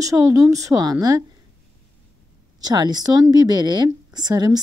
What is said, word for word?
olduğum soğanı, Charleston biberi, sarımsağı,